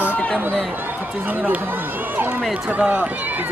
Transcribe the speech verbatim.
그렇기 때문에 값진 상이라고 생각합니다. 처음에 제가 이제